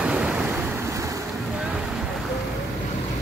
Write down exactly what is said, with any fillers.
(no speech)